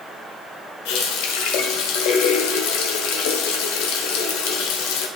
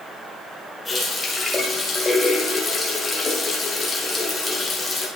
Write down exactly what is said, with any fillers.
(no speech)